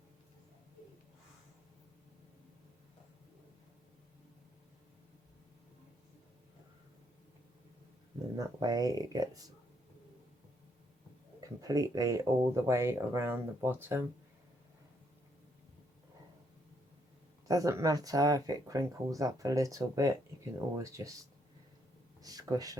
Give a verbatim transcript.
And that way it gets completely all the way around the bottom. Doesn't matter if it crinkles up a little bit, you can always just squish